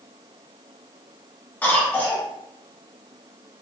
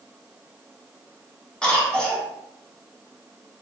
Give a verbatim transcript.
(no speech)